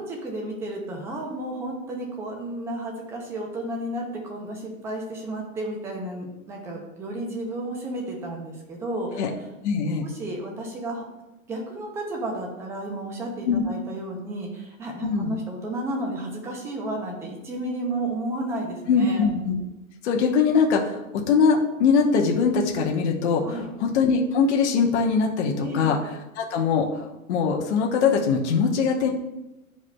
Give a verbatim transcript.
軸で見てると、ああ、もう本当にこんな恥ずかしい大人になってこんな失敗してしまってみたいな、なんかより自分を責めてたんですけど、ええ、ええもええ。し私が逆の立場だったら、今おっしゃっていただいたように、あ、なんかあのうん。人大人なのに恥ずかしいわなんていちミリも思わないですうんうんね。うん。そう、逆になんか大人になった自分たちから見ると、はい。本当に本気で心配になったりとか、ええ。なんかもうもうその方たちの気持ちがて